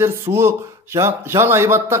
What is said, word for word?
суық, жан айбатта